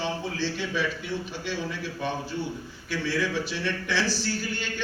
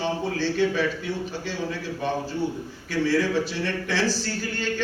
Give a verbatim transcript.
को लेके बैठती हूँ थके होने के बावजूद कि मेरे बच्चे ने टेंस सीख लिए।